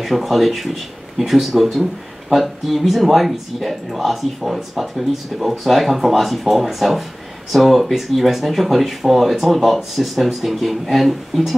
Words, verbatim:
actual college which you choose to go to. But the reason why we see that, you know, R C four is particularly suitable, so I come from R C four myself, so basically residential college four, it's all about systems thinking, and you think